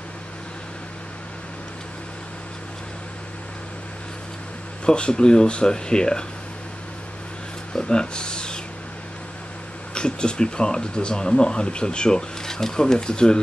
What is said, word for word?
Possibly also here, but that's could just be part of the design. I'm not one hundred percent sure. I'll probably have to do a